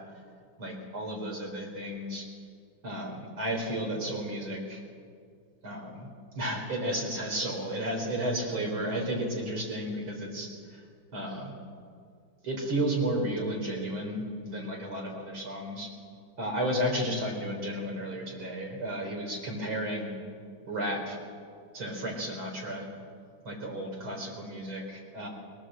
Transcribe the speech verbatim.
like all of those other things. Um, I feel that soul music, um, in essence, has soul. It has it has flavor. I think it's interesting because it's um, it feels more real and genuine than like a lot of other songs. Uh, I was actually just talking to a gentleman earlier today. Uh, he was comparing rap to Frank Sinatra, like the old classical music. Uh,